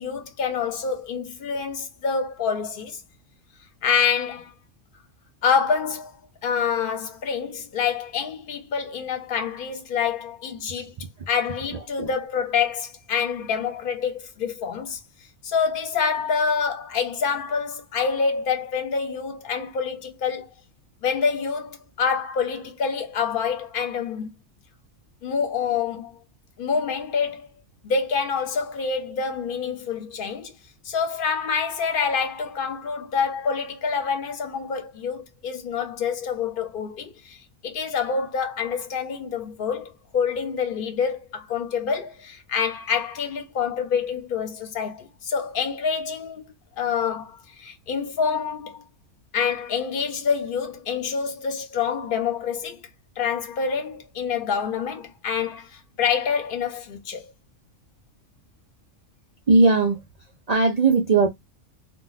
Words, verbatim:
youth can also influence the policies, and urban sp- uh, springs like young people in a countries like Egypt are lead to the protest and democratic reforms. So these are the examples highlight that when the youth and political when the youth are politically avoid and um, mo- um, momented, they can also create the meaningful change. So from my side, I like to conclude that political awareness among the youth is not just about the voting, it is about the understanding the world, holding the leader accountable, and actively contributing to a society. So encouraging uh, informed and engage the youth ensures the strong democratic, transparent in a government, and brighter in a future. Yeah, I agree with your